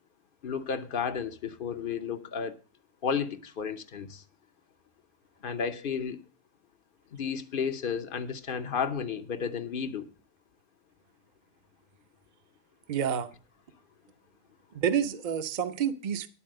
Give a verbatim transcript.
look at gardens before we look at politics, for instance. And I feel these places understand harmony better than we do. Yeah, there is uh, something peace,